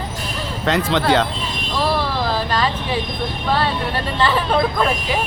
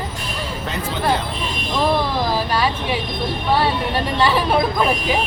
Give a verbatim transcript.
Fans ಮಧ್ಯ ಓ ನಾಚಿಕೆ ಆಯಿತು ಸ್ವಲ್ಪ ಅಂದರೆ ನನ್ನ ನಾನು ನೋಡ್ಕೊಳ್ಳೋಕ್ಕೆ.